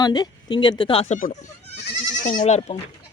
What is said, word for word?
வந்து திங்கிறதுக்கு ஆசைப்படும். பொங்கலாக இருப்பாங்க.